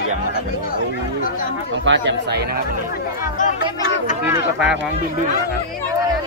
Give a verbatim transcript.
ยำนะครับท้องฟ้าแจ่มใสนะครับวันนี้ปีนี้ก็ฟ้าห้องบึ้มๆนะครับ